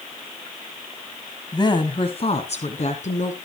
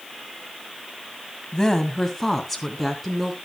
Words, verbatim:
Then her thoughts went back to Milk